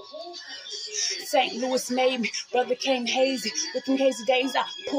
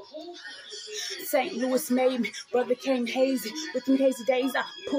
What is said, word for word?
Saint Louis made me, brother came hazy. With them hazy days, I pulled